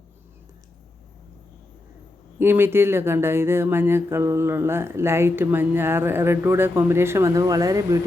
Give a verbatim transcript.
ഈ മെറ്റീരിയലൊക്കെ ഉണ്ട്, ഇത് മഞ്ഞ കളറിലുള്ള ലൈറ്റ് മഞ്ഞ റെഡൂടെ കോമ്പിനേഷൻ വന്നപ്പോൾ വളരെ ബ്യൂട്ടി